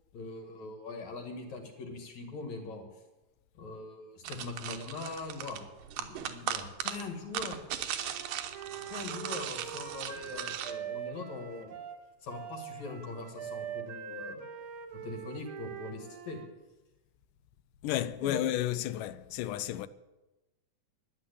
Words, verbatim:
Euh, ouais, à la limite, un petit peu de Luis Figo, mais bon. Euh, Steph McManaman, voilà. Plein de joueurs. Plein de joueurs. On est d'autres, on... ça ne va pas suffire une conversation entre nous euh, téléphonique pour, pour les citer. Ouais, ouais, ouais, ouais, c'est vrai, c'est vrai, c'est vrai.